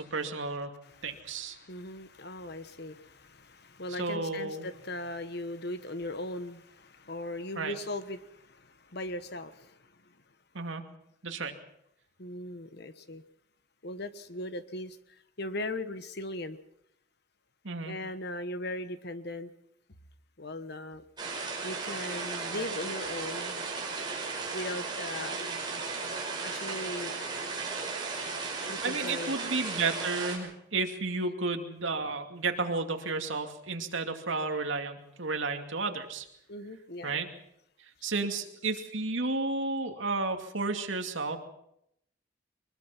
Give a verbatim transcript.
personal things. Mm-hmm. Oh, I see. Well, I can sense So, that uh, you do it on your own, or you will right. solve it by yourself. Uh-huh. That's right. Mm, I see. Well, that's good. At least you're very resilient Mm-hmm. and uh, you're very dependent. Well, uh, you can live on your own without uh, actually, what I you mean, it would say, be better if you could uh, get a hold of yourself instead of uh, relying relying to others, mm-hmm, yeah. right? Since if you uh, force yourself